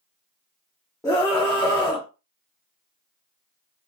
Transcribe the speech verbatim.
(no speech)